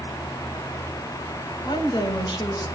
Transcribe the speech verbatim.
One day when she was